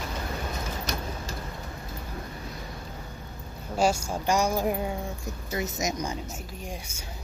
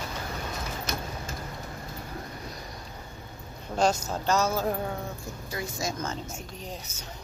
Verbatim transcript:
Plus a dollar fifty-three cent money maker. C V S.